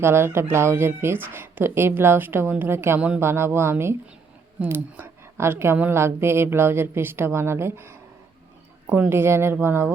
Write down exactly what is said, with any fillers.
Colour একটা ব্লাউজের piece. তো এই ব্লাউজটা বন্ধুরা কেমন বানাবো আমি আর কেমন লাগবে এই ব্লাউজের পিসটা বানালে, কোন ডিজাইনের বানাবো